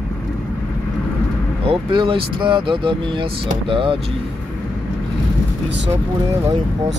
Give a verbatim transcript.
ou pela estrada da minha saudade, e só por ela eu posso